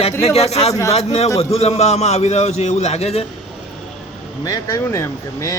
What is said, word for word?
ક્યાંક ને ક્યાંક આ વિવાદને વધુ લંબાવવામાં આવી રહ્યો છે એવું લાગે છે? મેં કહ્યું ને એમ કે મેં